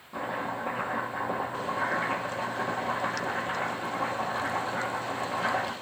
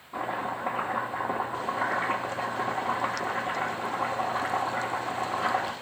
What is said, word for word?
(no speech)